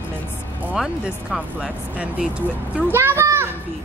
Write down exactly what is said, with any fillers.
on this complex, and they do it through Airbnb.